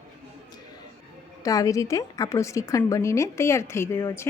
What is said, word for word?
તો આવી રીતે આપણો શ્રીખંડ બનીને તૈયાર થઈ ગયો છે।